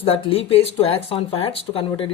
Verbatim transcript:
that leaf phase to axon fats to convert it